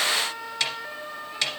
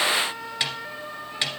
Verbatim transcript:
(no speech)